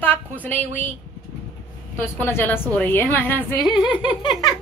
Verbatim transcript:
तो आप खुश नहीं हुई तो इसको ना जलस हो रही है मायरा से।